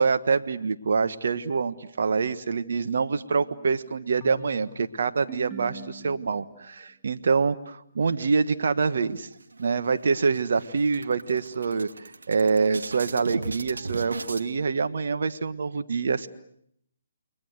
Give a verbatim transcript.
é até bíblico, acho que é João que fala isso, ele diz, não vos preocupeis com o dia de amanhã, porque cada dia basta o seu mal. Então, um dia de cada vez, né? Vai ter seus desafios, vai ter sua, é, suas alegrias, sua euforia, e amanhã vai ser um novo dia,